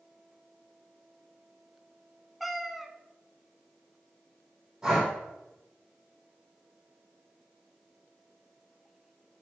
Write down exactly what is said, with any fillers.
(no speech)